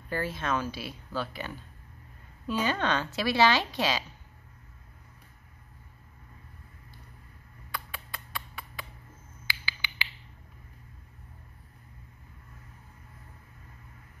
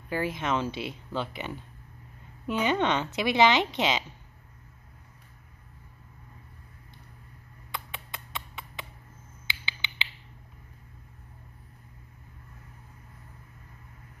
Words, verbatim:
Very houndy looking. Yeah, so we like it.